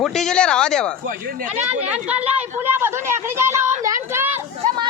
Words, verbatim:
ફૂટી જો લે રાવા દેવા